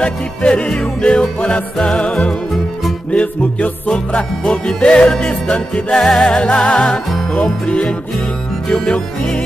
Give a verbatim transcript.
que feriu meu coração. Mesmo que eu sofra, vou viver distante dela. Compreendi que o meu fim